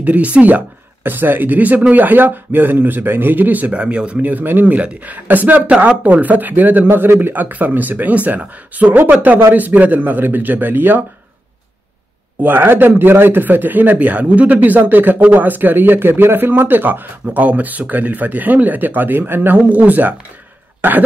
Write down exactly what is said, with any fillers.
إدريسية أسسها إدريس بن يحيى مئة واثنين وسبعين هجري سبعمئة وثمانية وثمانين ميلادي. أسباب تعطل الفتح بلاد المغرب لأكثر من سبعين سنة: صعوبة تضاريس بلاد المغرب الجبلية وعدم دراية الفاتحين بها، الوجود البيزنطي كقوة عسكرية كبيرة في المنطقة، مقاومة السكان للفاتحين لاعتقادهم أنهم غزاة.